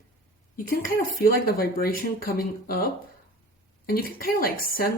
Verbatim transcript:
you can kind of feel like the vibration coming up, and you can kind of like sense